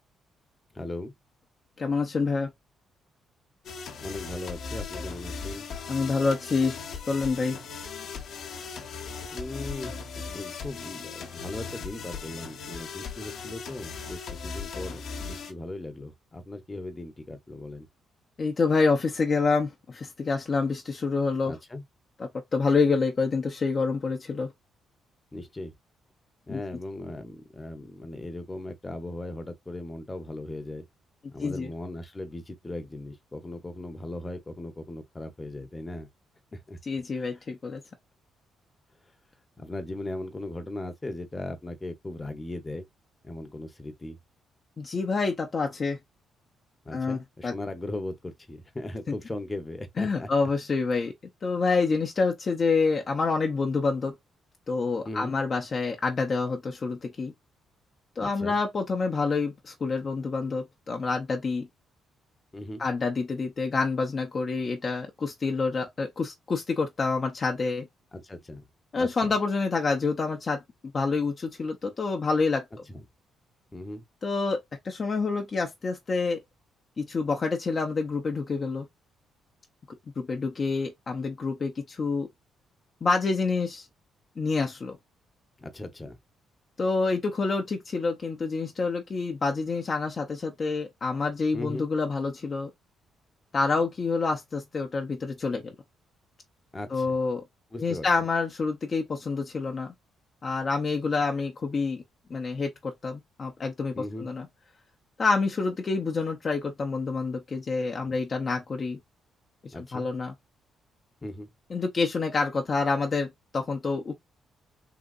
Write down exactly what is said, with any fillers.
Hello. কেমন আছেন ভাইয়া? অনেক ভালো আছি। আপনি কেমন আছেন? আমি ভালো আছি। কি করলেন ভাই? উম খুব ভালো একটা দিন পার করলাম। মানে বৃষ্টি হচ্ছিল তো বেশ কিছুদিন পর বৃষ্টি ভালোই লাগলো। আপনার কিভাবে দিনটি কাটলো বলেন? এই তো ভাই অফিসে গেলাম। অফিস থেকে আসলাম, বৃষ্টি শুরু হলো। আচ্ছা, তারপর তো ভালোই গেল। এই কয়েকদিন তো সেই গরম পড়েছিল। নিশ্চয়ই। হ্যাঁ, জি, এবং আম আম মানে এরকম একটা আবহাওয়ায় হঠাৎ করে মনটাও ভালো হয়ে যায়। জি, আমাদের জি। মন আসলে বিচিত্র এক জিনিস। কখনো, কখনো ভালো হয়, কখনো, কখনো খারাপ হয়ে যায়, তাই না? জি, জি ভাই ঠিক বলেছেন। আপনার জীবনে এমন কোনো ঘটনা আছে যেটা আপনাকে খুব রাগিয়ে দেয়? এমন কোনো স্মৃতি? জি ভাই, তা তো আছে। আ আচ্ছা, বাট শোনার আগ্রহ বোধ করছি। খুব সংক্ষেপে। অবশ্যই ভাই। তো ভাই জিনিসটা হচ্ছে যে আমার অনেক বন্ধু-বান্ধব। তো হু, হু। আমার বাসায় আড্ডা দেওয়া হতো শুরু থেকেই। তো আচ্ছা। আমরা প্রথম এ ভালোই স্কুলের বন্ধু-বান্ধব। তো আমরা আড্ডা দিই। হু, হু। আড্ডা দিতে, দিতে গান বাজনা করি। এটা কুস্তি লড়া আ কুস কুস্তি করতাম আমার ছাদে। আচ্ছা, আচ্ছা। আ আচ্ছা, সন্ধ্যা পর্যন্তই থাকা। যেহেতু আমার ছাদ ভালোই উঁচু ছিল তো, তো ভালোই লাগতো। আচ্ছা। হু, হু। তো একটা সময় হলো কি আস্তে, আস্তে কিছু বখাটে ছেলে আমাদের গ্রুপে ঢুকে গেল। গ্রু গ্রুপে ঢুকে আমাদের গ্রুপে কিছু বাজে জিনিস নিয়ে আসলো। আচ্ছা, আচ্ছা। তো এইটুক হলেও ঠিক ছিল। কিন্তু জিনিসটা হলো কি বাজে জিনিস আনার সাথে, সাথে আমার যেই হু, হু। বন্ধুগুলা ভালো ছিল, তারাও কি হলো আস্তে, আস্তে ওটার ভিতরে চলে গেল। তো আচ্ছা, বুঝতে জিনিসটা পারছি। আমার শুরু থেকেই পছন্দ ছিল না। আর আমি এগুলা আমি খুবই মানে হেট করতাম। আ একদমই হু, হু। পছন্দ না। তা আমি শুরু থেকেই বুঝানোর ট্রাই করতাম বন্ধু-বান্ধবকে যে, "আমরা এটা না করি। এসব আচ্ছা। ভালো না।" হু, হু। কিন্তু কে শোনে কার কথা? আর আমাদের তখন তো উ